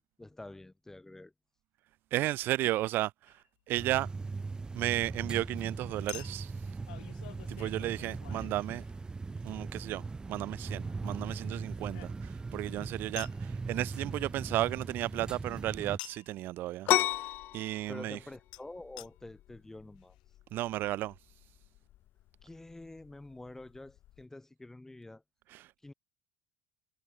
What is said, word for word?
Está bien, te voy a creer. Es en serio, o sea, ella me envió quinientos dólares. Tipo, yo le dije, mándame, mm, qué sé yo, mándame cien, mándame ciento cincuenta. Porque yo en serio ya, en ese tiempo yo pensaba que no tenía plata, pero en realidad sí tenía todavía. Y ¿Pero me te dijo, prestó o te, te dio nomás? no, me regaló. ¿Qué? Me muero. Yo, gente así quiero en mi vida.